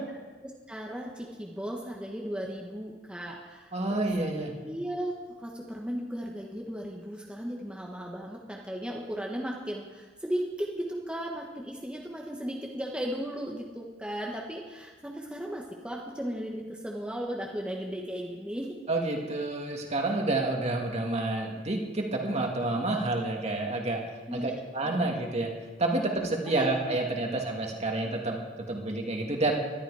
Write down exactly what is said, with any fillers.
Terus sekarang Chikiballs harganya dua ribu Kak, Oh, terus iya iya. iya, coklat Superman juga harganya dua ribu sekarang jadi mahal-mahal banget dan kayaknya ukurannya makin sedikit gitu Kak, makin isinya tuh makin sedikit nggak kayak dulu gitu kan, tapi sampai sekarang masih kok aku cemilin itu semua walaupun aku udah gede kayak gini. Oh gitu, sekarang udah udah udah mah dikit tapi malah tambah mahal ya, Kak, ya, agak agak Iya. gimana gitu ya. Tapi tetap setia Kak, ya ternyata sampai sekarang ya tetap tetap beli kayak gitu dan